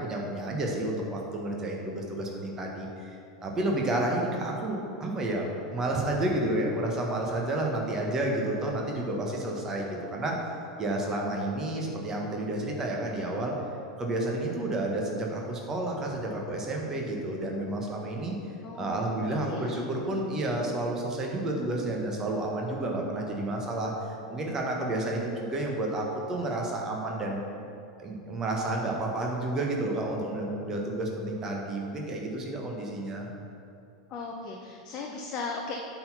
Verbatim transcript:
punya-punya aja sih untuk waktu ngerjain tugas-tugas penting tadi. Tapi lebih ke arah ini Kak, aku apa ya, males aja gitu ya, merasa males aja lah nanti aja gitu, toh nanti juga pasti selesai gitu. Karena ya selama ini seperti yang tadi udah cerita ya Kak di awal, kebiasaan ini tuh udah ada sejak aku sekolah Kak, sejak aku S M P gitu. Dan memang selama ini eee, Oh, alhamdulillah aku oke. bersyukur pun iya selalu selesai juga tugasnya dan selalu aman juga, nggak pernah jadi masalah. Mungkin karena kebiasaan itu juga yang buat aku tuh ngerasa aman dan eng merasa nggak apa-apaan juga gitu loh Kak untuk nunda tugas penting tadi. Mungkin kayak gitu sih Kak kondisinya. Oke, saya bisa oke.